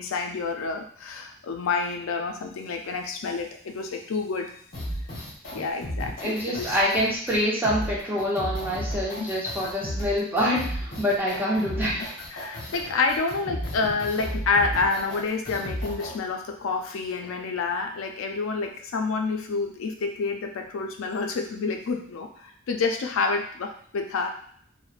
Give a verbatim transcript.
inside your uh, mind or something, like when I smell it, it was like too good. Yeah, exactly. It's It just I was. can spray some petrol on myself just for the smell part, but I can't do that. Like I don't know, like uh, like uh, uh, nowadays they are making the smell of the coffee and vanilla. Like everyone, like someone, if you if they create the petrol smell also, it will be like good, no, to just to have it with her.